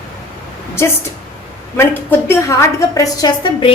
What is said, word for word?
just మనకి కొద్దిగా హార్డ్గా ప్రెస్ చేస్తే బ్రేక్